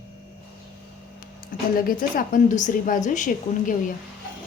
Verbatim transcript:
आता लगेचच आपण दुसरी बाजू शेकून घेऊया.